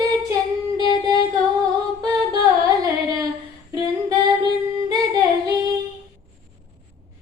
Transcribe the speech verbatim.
ಚಂದದ ಗೋಪ ಬಾಲರ ವೃಂದ ವೃಂದದಲ್ಲಿ